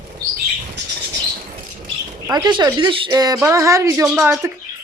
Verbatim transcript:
Arkadaşlar bir de e, bana her videomda artık